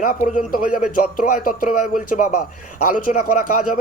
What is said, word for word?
না পর্যন্ত হয়ে যাবে, যত্র আয় তত্র ব্যয় বলছে বাবা। আলোচনা করা কাজ হবে